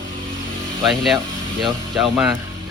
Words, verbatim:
ไว้ให้แล้วเดี๋ยวจะเอามา